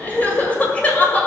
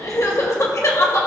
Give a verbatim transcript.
Ikaw.